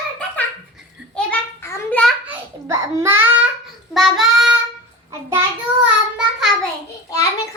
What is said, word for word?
এবার আমরা মা বাবা দাদু আমরা খাবে আমি